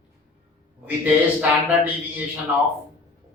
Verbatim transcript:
with a standard deviation of